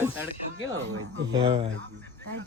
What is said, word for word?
તડકો કેવો હોય.